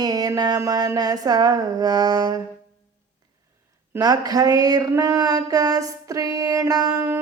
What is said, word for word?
मनसा न खैर्न कस्त्रीणाम्